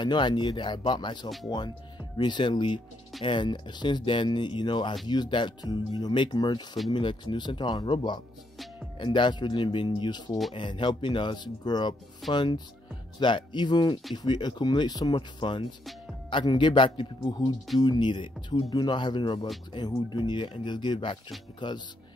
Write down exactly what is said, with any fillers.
I know I needed it. I bought myself one recently, and since then, you know, I've used that to, you know, make merch for Luminex News Center on Roblox, and that's really been useful and helping us grow up funds, so that even if we accumulate so much funds, I can give back to people who do need it, who do not have any Robux and who do need it, and just give it back just because